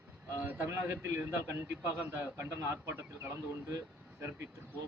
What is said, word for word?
தமிழகத்தில் இருந்தால் கண்டிப்பாக அந்த கண்டன ஆர்ப்பாட்டத்தில் கலந்து கொண்டு சிறப்பித்திருப்போம்.